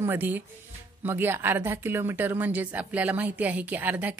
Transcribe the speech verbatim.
मध्ये मग या अर्धा किलोमीटर म्हणजेच आपल्याला माहिती आहे की अर्धा